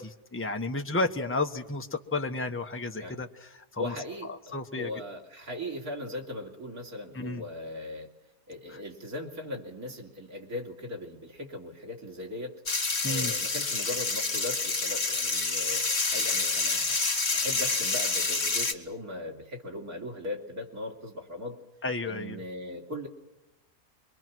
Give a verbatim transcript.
دلوقتي، يعني مش دلوقتي أنا قصدي في مستقبلًا يعني أو حاجة زي يعني كده، هو فهُم الصراحة حقيقي أثّروا فيّا جدًا. هو حقيقي فعلًا زي أنت ما بتقول مثلًا هو إمم. آآ التزام فعلًا الناس ال الأجداد وكده بال بالحِكَم والحاجات اللي زي ديّة إمم. آآ ما كانش مجرّد مقولات وخلاص يعني آآ يعني أنا أحب أختم بقى ب ب بجزء اللي هم بالحكمة اللي هم قالوها اللي هي تبات نار تصبح رماد، أيوه، إن أيوه. كل